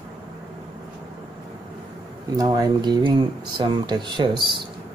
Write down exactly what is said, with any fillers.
Now I am giving some textures